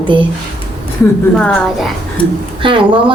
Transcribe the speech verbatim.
ติบ่จ้ะห่างบ่